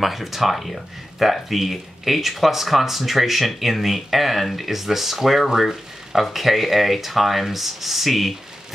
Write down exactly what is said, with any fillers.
might have taught you that the H plus concentration in the end is the square root of Ka times C